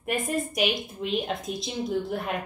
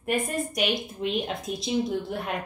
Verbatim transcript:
This is day three of teaching Blue Blue how to